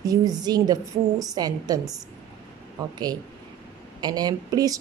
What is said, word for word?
using the full sentence. Okay, and then please